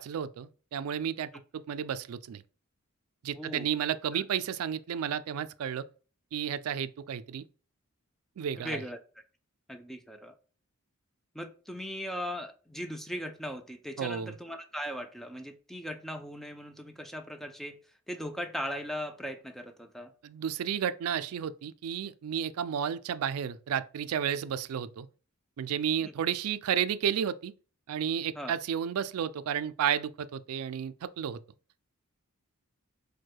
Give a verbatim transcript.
वाचलं होतं. त्यामुळे मी त्या टुक-टुकमध्ये बसलोच नाही. जिथं हो. त्यांनी मला कमी तर पैसे सांगितले, मला तेव्हाच कळलं, की ह्याचा हेतू काहीतरी वेगळा आहे. वेगळंच आहे. अगदी खरं. मग तुम्ही अ, जी दुसरी घटना होती त्याच्यानंतर हो. तुम्हाला काय वाटलं? म्हणजे ती घटना होऊ नये म्हणून तुम्ही कशा प्रकारचे ते धोका टाळायला प्रयत्न करत होता? दुसरी घटना अशी होती, की मी एका मॉलच्या बाहेर रात्रीच्या वेळेस बसलो होतो. म्हणजे मी हं. थोडीशी खरेदी केली होती आणि हां. एकटाच येऊन बसलो होतो, कारण पाय दुखत होते आणि थकलो होतो.